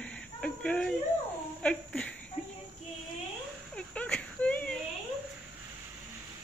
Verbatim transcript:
Okay. Okay.